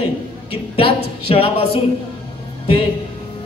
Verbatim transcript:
की त्याच क्षणापासून ते